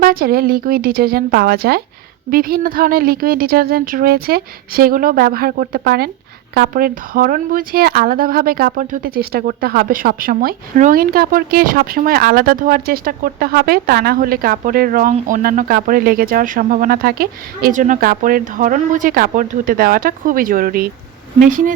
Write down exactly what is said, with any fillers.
বাজারে liquid detergent পাওয়া যায়, বিভিন্ন ধরনের লিকুইড ডিটারজেন্ট রয়েছে, সেগুলো ব্যবহার করতে পারেন। কাপড়ের ধরন বুঝে আলাদাভাবে কাপড় ধুতে চেষ্টা করতে হবে সবসময়। রঙিন কাপড়কে সবসময় আলাদা ধোয়ার চেষ্টা করতে হবে, তা না হলে কাপড়ের রং অন্যান্য কাপড়ে লেগে যাওয়ার সম্ভাবনা থাকে। এজন্য কাপড়ের ধরন বুঝে কাপড় ধুতে দেওয়াটা খুবই জরুরি। মেশিনে